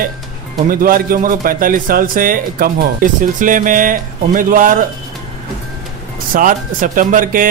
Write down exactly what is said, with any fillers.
उम्मीदवार की उम्र पैंतालीस साल से कम हो। इस सिलसिले में उम्मीदवार सात सितंबर के